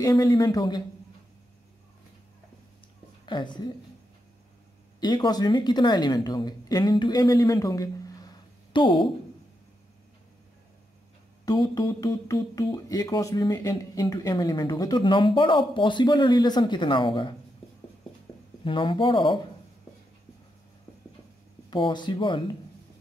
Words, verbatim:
M element होंगे, ऐसे ए cross B में कितना एलिमेंट होंगे, एन इंटू एम एलिमेंट होंगे। तो to to to to to A cross B में एन इंटू एम एलिमेंट होंगे। तो नंबर ऑफ पॉसिबल रिलेशन कितना होगा, नंबर ऑफ पॉसिबल